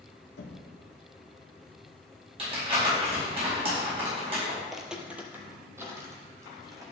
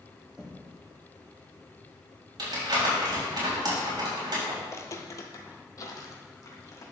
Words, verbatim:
(no speech)